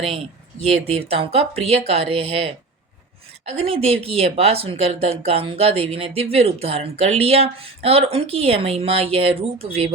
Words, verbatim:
करें, यह देवताओं का प्रिय कार्य है। अग्निदेव की यह बात सुनकर गंगा देवी ने दिव्य रूप धारण कर लिया और उनकी यह महिमा, यह रूप वे